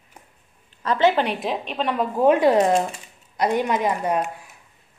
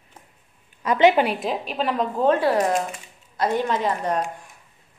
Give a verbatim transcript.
apply பண்ணிவிட்டு இப்போ நம்ம கோல்டு அதே மாதிரி அந்த